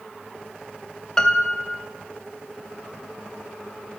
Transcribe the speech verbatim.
(no speech)